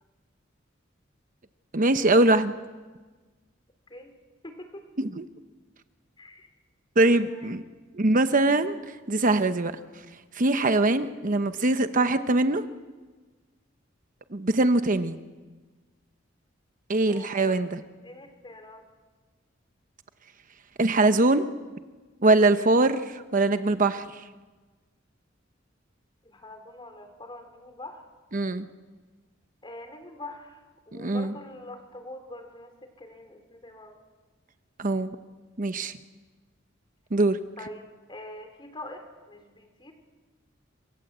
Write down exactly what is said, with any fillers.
ماشي، اول واحده. اوكي. طيب، مثلا دي سهله دي بقى. في حيوان لما بتيجي تقطع حته منه بتنمو تاني. ايه الحيوان ده؟ اديني اختيارات. الحلزون، ولا الفار، ولا نجم البحر؟ الحلزون ولا الفار ولا نجم البحر؟ امم آه نجم البحر. وبرضه امم الاخطبوط برضه نفس الكلام، اسمه زي بعض. او ماشي، دورك. طيب، آه في طائر مش بيطير